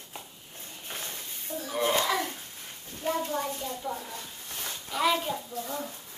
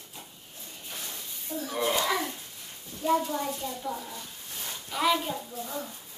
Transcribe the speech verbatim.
Oh.